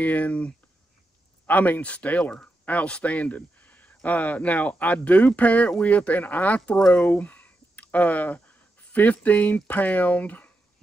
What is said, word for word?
in, I mean, stellar, outstanding. Uh, now, I do pair it with, and I throw uh, fifteen pound